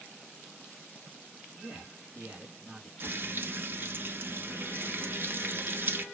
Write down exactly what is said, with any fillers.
Yeah, yeah, it's not.